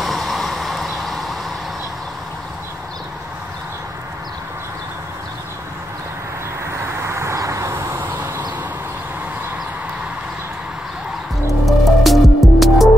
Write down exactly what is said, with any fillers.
(no speech)